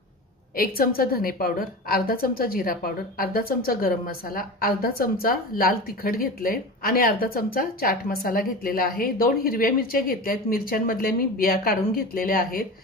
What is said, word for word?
एक चमचा धने पावडर, अर्धा चमचा जिरा पावडर, अर्धा चमचा गरम मसाला, अर्धा चमचा लाल तिखट घेतले आणि अर्धा चमचा चाट मसाला घेतलेला आहे। दोन हिरव्या मिरच्या घेतल्यात, मिरच्यांमधल्या मी बिया काढून घेतलेल्या आहेत।